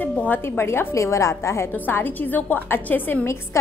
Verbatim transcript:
बहुत ही बढ़िया फ्लेवर आता है। तो सारी चीज़ों को अच्छे से मिक्स कर